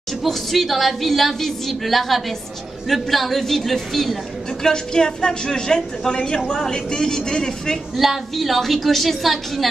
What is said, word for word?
Je poursuis dans la ville l'invisible, l'arabesque, le plein, le vide, le fil. De cloche-pied à flaque, je jette dans les miroirs l'été, l'idée, les faits. La ville en ricochet s'incline.